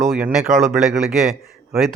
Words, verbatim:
ಎಣ್ಣೆಕಾಳು ಬೆಳೆಗಳಿಗೆ ರೈತರು